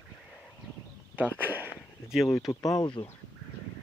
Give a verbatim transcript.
Так, сделаю тут паузу.